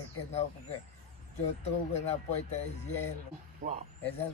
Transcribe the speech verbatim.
Que no, porque yo tuve una puerta de hielo. Wow. Esa